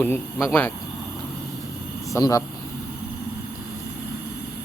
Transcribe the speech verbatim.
คุณมากๆสำหรับ